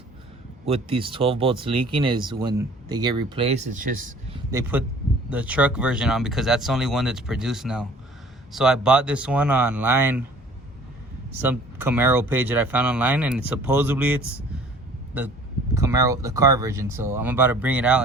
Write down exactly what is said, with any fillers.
with these twelve bolts leaking is when they get replaced, it's just they put the truck version on because that's the only one that's produced now. So I bought this one online, some Camaro page that I found online, and supposedly it's the Camaro, the car version. So I'm about to bring it out.